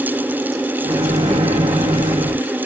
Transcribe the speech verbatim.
(no speech)